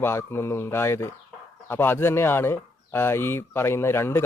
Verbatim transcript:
ഭാഗത്തു നിന്നും ഉണ്ടായത്. അപ്പോൾ അത് തന്നെയാണ് ഈ പറയുന്ന രണ്ട്